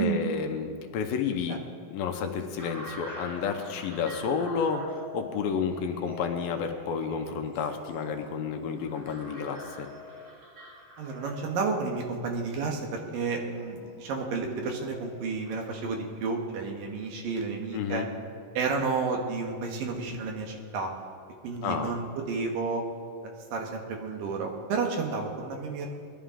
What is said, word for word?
Ehm, preferivi, nonostante il silenzio, andarci da solo oppure comunque in compagnia per poi confrontarti magari con con i tuoi compagni di classe? Allora, non ci andavo con i miei compagni di classe perché, mhmm, diciamo che le le persone con cui me la facevo di più, cioè i miei amici, le mie amiche, Mh-mh. erano di un paesino vicino alla mia città e quindi non Ah. potevo, ehm, stare sempre con loro. Però ci andavo con una mia mia